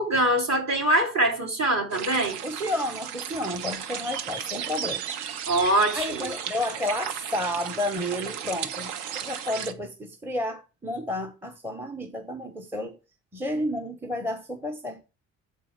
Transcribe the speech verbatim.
fogão, só tem o air fry. Funciona também? Funciona, funciona. Pode ser no air fry, sem problema. Ótimo. Aí deu aquela assada nele, pronto. Já pode, depois que esfriar, montar a sua marmita também, com o seu gerimum, que vai dar super certo.